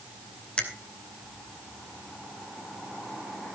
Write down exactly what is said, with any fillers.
(no speech)